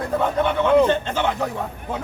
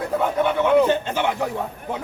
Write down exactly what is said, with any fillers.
ẹ sábà ẹ bá fẹ́ wá níṣẹ́ ẹ sábà jọ ìwà.